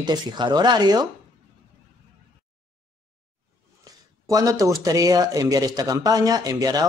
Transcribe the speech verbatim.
fijar horario. ¿Cuándo te gustaría enviar esta campaña? Enviar ahora.